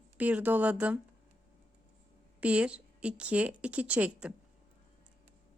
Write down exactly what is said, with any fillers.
bir doladım, bir iki iki çektim.